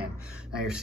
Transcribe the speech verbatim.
Now you're